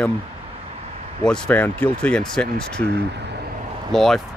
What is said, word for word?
was found guilty and sentenced to life